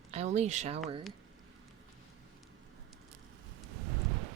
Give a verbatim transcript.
I only shower.